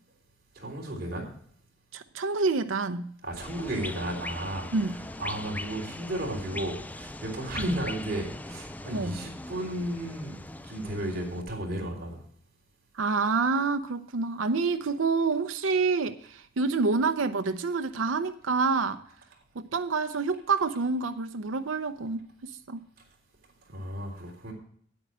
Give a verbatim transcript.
청소 계단? 천- 천국의 계단. 아, 천국의 계단. 아, 응. 아, 나 너무 힘들어가지고 몇 번 하긴 하는데 한 어. 이십 분쯤 되면 이제 못하고 내려가나. 아, 그렇구나. 아니, 그거 혹시 요즘 워낙에 뭐 내 친구들 다 하니까 어떤가 해서 효과가 좋은가 그래서 물어보려고 했어. 아, 그렇군.